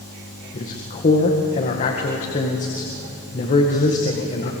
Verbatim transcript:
It is core in our actual experiences, never existing in our